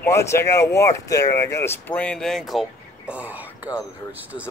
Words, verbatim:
Once I gotta walk there and I got a sprained ankle. Oh God, it hurts. Does it